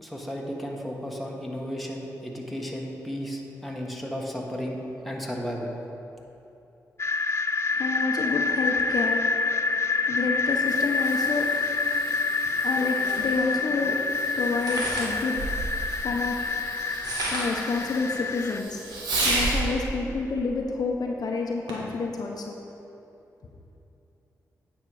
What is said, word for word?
Society can focus on innovation, education, peace, and instead of suffering and survival. And also good healthcare. The healthcare system also uh, like they also provide a good form of uh, responsible citizens and also allows people to live with hope and courage and confidence also.